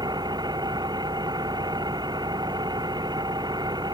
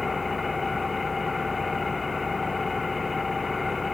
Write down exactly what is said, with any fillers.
(no speech)